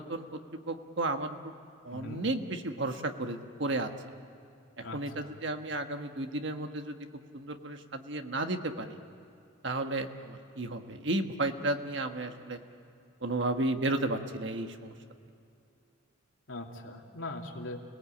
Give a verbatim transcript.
ঊর্ধ্বতন কর্তৃপক্ষ আমার উপর হু, হু। অনেক বেশি ভরসা করে করে আছে। এখন এটা আচ্ছা। যদি আমি আগামী দুই দিনের মধ্যে যদি খুব সুন্দর করে সাজিয়ে না দিতে পারি, তাহলে আমার কি হবে? এই ভয়টা নিয়ে আমি আসলে কোনোভাবেই বেরোতে পারছি না এই সমস্যা থেকে। আচ্ছা। না আসলে